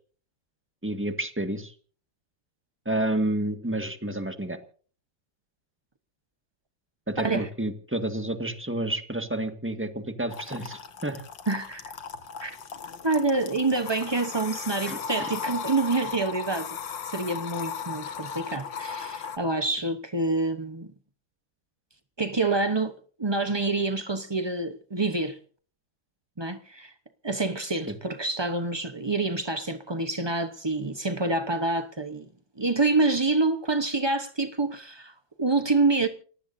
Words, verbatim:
iria perceber isso, um, mas, mas a mais ninguém. Até Olha. porque todas as outras pessoas para estarem comigo é complicado, portanto. Olha, ainda bem que é só um cenário hipotético, que não é realidade. Seria muito, muito complicado. Eu acho que, que aquele ano nós nem iríamos conseguir viver, não é? A cem por cento, porque estávamos, iríamos estar sempre condicionados e sempre olhar para a data. E, então imagino quando chegasse tipo o último mês,